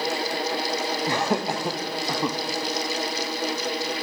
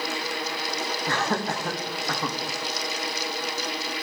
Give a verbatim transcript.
(no speech)